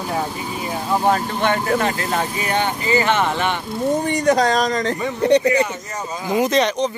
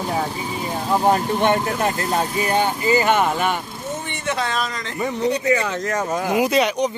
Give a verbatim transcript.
ਲੈ ਕੇ ਆ one two five ਤੇ ਤੁਹਾਡੇ ਲਾਗੇ ਆ ਇਹ ਹਾਲ ਆ ਮੂੰਹ ਵੀ ਨਹੀਂ ਦਿਖਾਇਆ ਉਹਨਾਂ ਨੇ ਮੂੰਹ ਤੇ ਆ ਗਿਆ ਵਾ ਮੂੰਹ ਤੇ ਆ ਉਹ